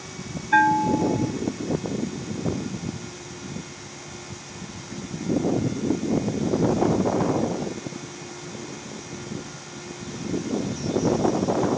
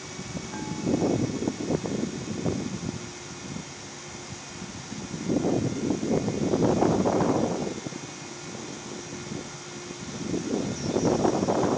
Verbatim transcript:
(no speech)